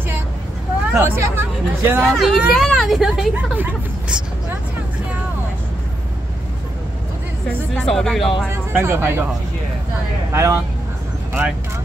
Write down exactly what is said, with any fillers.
先，我先吗？你先啊！你先啊！你的没放。我要畅销哦。深思熟虑喽，单个拍就好了。来了吗？好来。